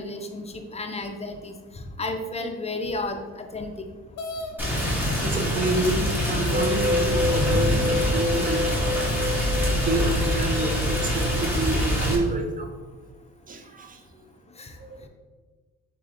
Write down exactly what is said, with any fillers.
relationship and anxieties. I felt very au- authentic. That's a really comforting way to put it. I feel like you're comparing what it's like to be with you right now.